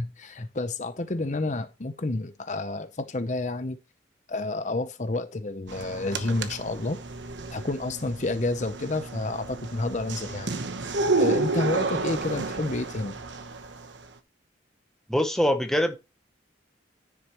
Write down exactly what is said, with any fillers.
بس أعتقد إن أنا ممكن آآ الفترة الجاية يعني آآ أوفّر وقت لل للgym إن شاء الله، هاكون أصلًا في أجازة وكده، فأعتقد إني هاقدر أنزل يعني. آآ أنت هواياتك إيه كده، بتحب إيه تاني؟ بُص، هو بجانب